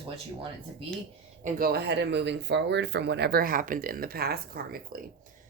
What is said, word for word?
what you want it to be and go ahead and moving forward from whatever happened in the past karmically.